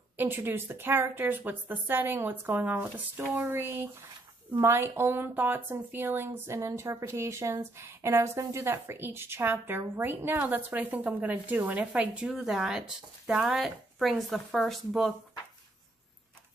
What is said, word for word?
introduce the characters, what's the setting, what's going on with the story, my own thoughts and feelings and interpretations, and I was going to do that for each chapter. Right now, that's what I think I'm going to do, and if I do that, that brings the first book